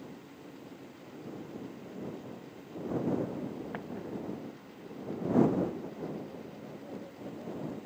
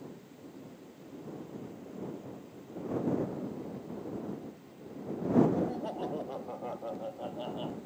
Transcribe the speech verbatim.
(no speech)